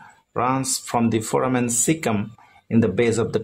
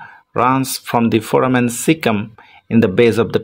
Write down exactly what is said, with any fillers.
runs from the foramen cecum in the base of the